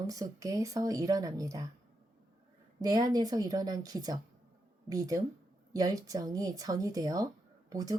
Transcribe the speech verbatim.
마음속에서 일어납니다. 내 안에서 일어난 기적, 믿음, 열정이 전이되어 모두가